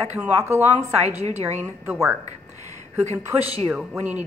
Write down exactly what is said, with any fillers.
that can walk alongside you during the work, who can push you when you need